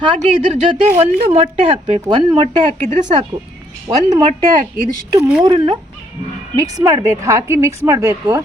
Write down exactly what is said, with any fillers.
ಹಾಗೆ ಇದ್ರ ಜೊತೆ ಒಂದು ಮೊಟ್ಟೆ ಹಾಕಬೇಕು. ಒಂದು ಮೊಟ್ಟೆ ಹಾಕಿದರೆ ಸಾಕು. ಒಂದು ಮೊಟ್ಟೆ ಹಾಕಿ ಇದಿಷ್ಟು ಮೂರನ್ನು ಮಿಕ್ಸ್ ಮಾಡಬೇಕು. ಹಾಕಿ ಮಿಕ್ಸ್ ಮಾಡಬೇಕು.